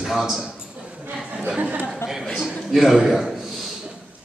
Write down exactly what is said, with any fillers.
concept. But anyways, you know who you are.